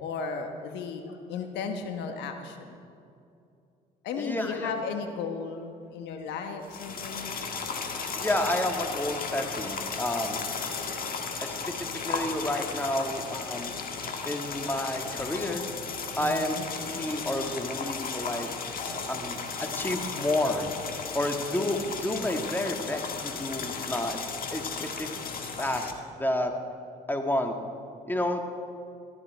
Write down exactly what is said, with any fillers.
or the intentional action? I mean, do you Yeah, have any goal in your life, something like that? yeah, I have a goal setting. Um, specifically right now, um, in my career, I am seeking or going to like um, achieve more or do do my very best to do not a specific task that I want. You know,